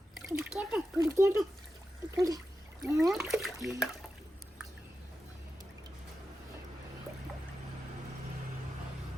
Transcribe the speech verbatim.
കുടിക്കട്ടെ കുടിക്കട്ടെ കുടിക്കട്ടെ